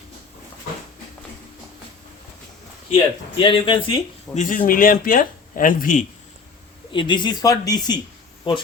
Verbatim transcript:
Here, here you can see this is milliampere and V. This is for D C.